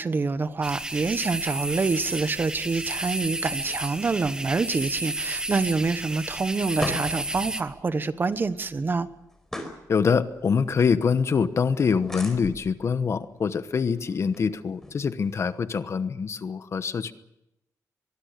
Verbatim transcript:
旅游的话，也想找类似的社区参与赶强的冷门节庆，那有没有什么通用的查找方法或者是关键词呢？有的，我们可以关注当地文旅局官网或者非遗体验地图，这些平台会整合民俗和社区